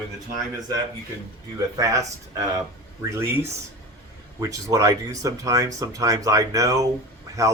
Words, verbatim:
When the time is up, you can do a fast uh, release, which is what I do sometimes. Sometimes I know how